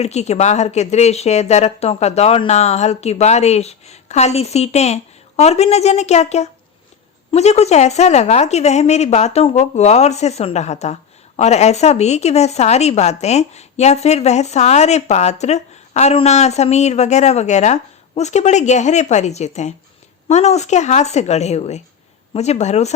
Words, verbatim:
खिड़की के बाहर के दृश्य, दरख्तों का दौड़ना, हल्की बारिश, खाली सीटें और भी न जाने क्या क्या। मुझे कुछ ऐसा लगा कि वह मेरी बातों को गौर से सुन रहा था, और ऐसा भी कि वह सारी बातें या फिर वह सारे पात्र, अरुणा, समीर वगैरह वगैरह, उसके बड़े गहरे परिचित हैं, मानो उसके हाथ से गढ़े हुए। मुझे भरोसा